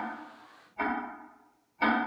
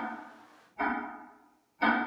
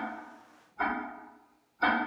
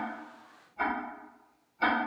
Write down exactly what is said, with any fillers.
(no speech)